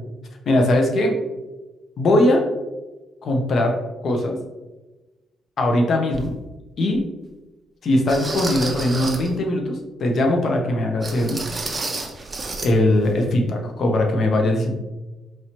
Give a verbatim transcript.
Mira, ¿sabes qué? Voy a comprar cosas ahorita mismo y si estás disponible por ejemplo, unos veinte minutos, te llamo para que me hagas el, el, el feedback o para que me vayas diciendo.